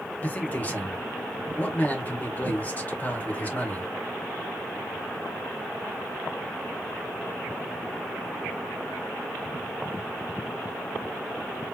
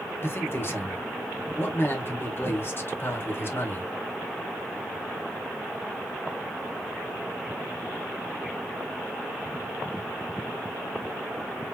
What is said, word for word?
Bethink thee, son, what man can be pleased to part with his money?